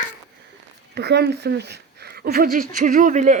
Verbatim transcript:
Bakar mısınız? Ufacık çocuğu bile